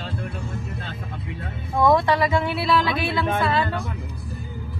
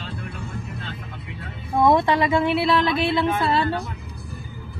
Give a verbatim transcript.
Oo, talagang inilalagay lang sa ano.